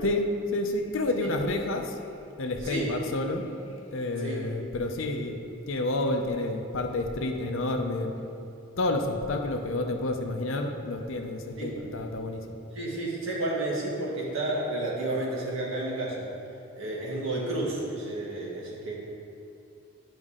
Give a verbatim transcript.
Sí, sí, sí. Creo que tiene unas rejas, el skatepark sí. solo. Eh, sí. Pero sí, tiene bowl, tiene parte de street enorme. Todos los obstáculos que vos te puedas imaginar los tiene ese sí. tipo, está, está buenísimo. Sí, sí, sé cuál me decís porque está relativamente cerca acá de mi casa. Eh, es en Godoy Cruz, ese, ese skate.